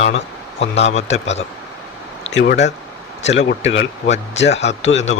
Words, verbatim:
ആണ് ഒന്നാമത്തെ പദം. ഇവിടെ ചില കുട്ടികൾ വജ്ജഹത്തു എന്ന്